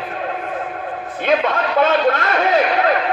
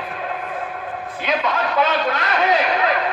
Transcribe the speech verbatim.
ये बहुत बड़ा गुनाह है।